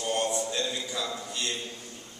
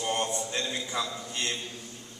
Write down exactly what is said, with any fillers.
of, let me come here.